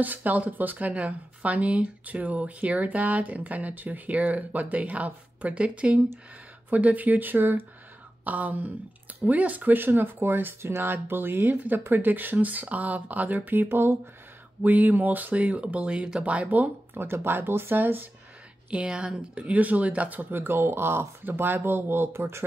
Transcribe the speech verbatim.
I just felt it was kind of funny to hear that and kind of to hear what they have predicting for the future. Um, we as Christians, of course, do not believe the predictions of other people. We mostly believe the Bible, what the Bible says, and usually that's what we go off. The Bible will portray